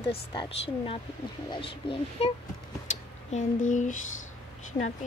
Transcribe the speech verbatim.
This, that should not be in here. That should be in here. And these should not be